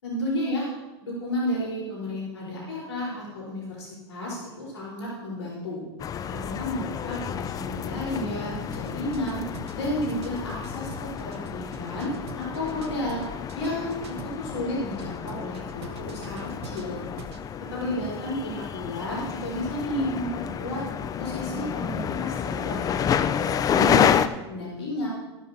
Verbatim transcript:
Tentunya ya, dukungan dari pemerintah daerah atau universitas itu sangat membantu. Karena mereka punya sumber daya, jaringan, dan juga akses ke pelatihan atau modal yang itu sulit dijangkau oleh perusahaan kecil. Keterlibatan pihak luar juga bisa nih memperkuat posisi pemerintah sektor pendampingan